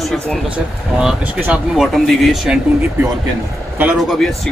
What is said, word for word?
chiffon का sir, इसके साथ में बॉटम दी गई है शैंटून की प्योर के अंदर, कलर होगा भैया